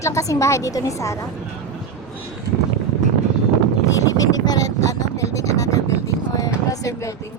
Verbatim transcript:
lang kasing bahay dito ni Sarah. We live in different ano, building, another building or another building.